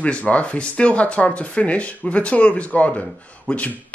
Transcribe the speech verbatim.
of his life, he still had time to finish with a tour of his garden, which